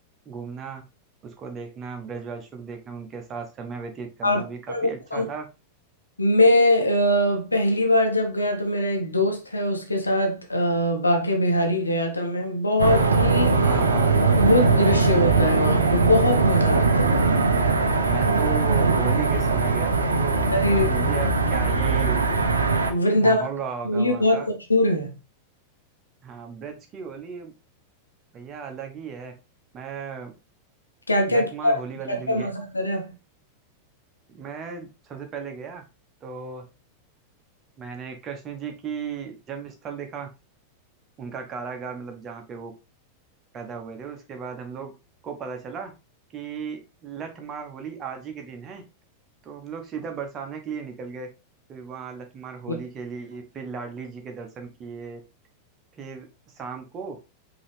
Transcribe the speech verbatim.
घूमना, उसको देखना, ब्रजवासुक देखना, उनके साथ समय व्यतीत करना भी काफ़ी अच्छा था। मैं अ, पहली बार जब गया तो मेरा एक दोस्त है उसके साथ अ, बांके बिहारी गया था मैं, बहुत ही हाँ, हाँ। अद्भुत दृश्य होता है वहाँ पे, बहुत मज़ा आता है। मैं तो होली के समय गया था तो अरे! होली अब क्या ही माहौल वृंदावन रहा की होगा होली वहाँ का। बहुत मशहूर है। हाँ, ब्रज की होली भैया अलग ही है। मैं क्या-क्या जैसे किया तुम्हारा होली आपने? वाले दिन क्या-क्या गे मज़ा करा? मैं सबसे पहले गया तो मैंने कृष्ण जी की जन्म स्थल देखा, उनका कारागार मतलब जहाँ पे वो पैदा हुए थे। उसके बाद हम लोग को पता चला कि लठमार होली आज ही के दिन है, तो हम लोग सीधा बरसाने के लिए निकल गए। फिर वहाँ लठमार होली खेली, फिर लाडली जी के दर्शन किए, फिर शाम को